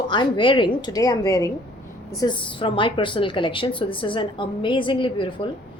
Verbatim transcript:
I'm wearing, today I'm wearing, this is from my personal collection. So this is an amazingly beautiful